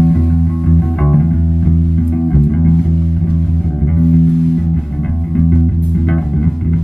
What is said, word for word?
(no speech)